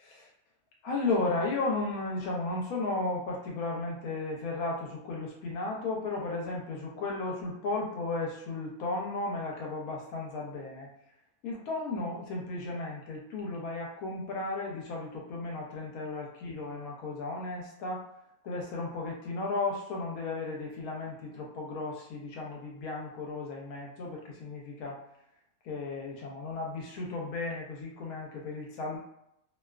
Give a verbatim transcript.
Allora, io non, diciamo, non sono particolarmente ferrato su quello spinato, però per esempio su quello sul polpo e sul tonno me la cavo abbastanza bene. Il tonno semplicemente tu lo vai a comprare di solito più o meno a trenta euro al chilo, è una cosa onesta, deve essere un pochettino rosso, non deve avere dei filamenti troppo grossi, diciamo di bianco-rosa in mezzo, perché significa che diciamo, non ha vissuto bene, così come anche per il sal.